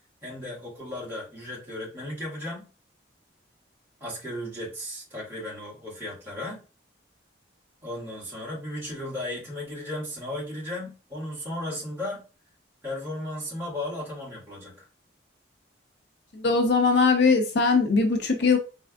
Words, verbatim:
hem de okullarda ücretli öğretmenlik yapacağım. Asgari ücret takriben o, o fiyatlara. Ondan sonra bir buçuk yıl daha eğitime gireceğim, sınava gireceğim. Onun sonrasında performansıma bağlı atamam yapılacak. Şimdi o zaman abi sen bir buçuk yıl